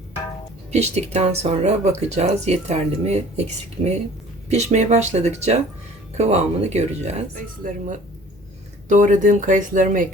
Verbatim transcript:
Piştikten sonra bakacağız yeterli mi, eksik mi? Pişmeye başladıkça kıvamını göreceğiz. Kayısılarımı, doğradığım kayısılarımı ekliyorum.